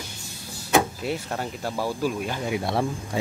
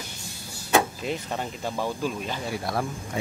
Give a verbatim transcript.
Oke, sekarang kita baut dulu ya dari dalam.